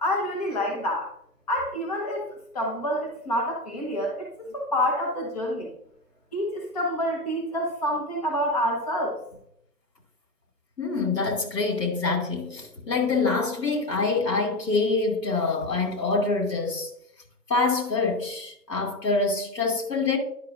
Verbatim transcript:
I really like that. And even if stumble, it's not a failure, it's just a part of the journey. Each stumble teaches us something about ourselves. Hmm, that's great, exactly. Like the last week, I I caved uh, and ordered this fast food after a stressful day.